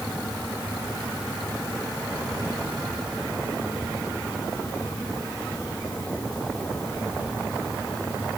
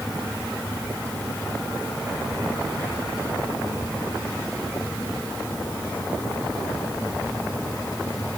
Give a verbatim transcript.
(no speech)